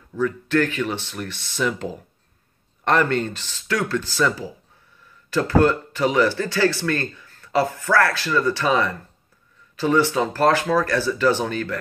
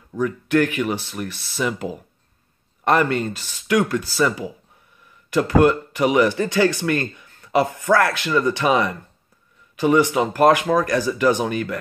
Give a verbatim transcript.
ridiculously simple. I mean, stupid simple to put to list. It takes me a fraction of the time to list on Poshmark as it does on eBay.